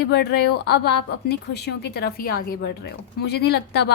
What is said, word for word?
बढ़ रहे हो, अब आप अपनी खुशियों की तरफ ही आगे बढ़ रहे हो। मुझे नहीं लगता